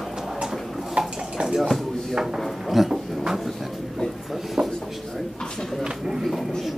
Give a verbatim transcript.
Huh.